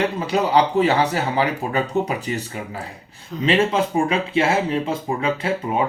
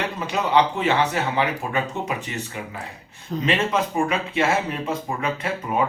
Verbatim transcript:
मतलब आपको यहाँ से हमारे प्रोडक्ट को परचेज करना है। मेरे पास प्रोडक्ट क्या है, मेरे पास प्रोडक्ट है प्लॉट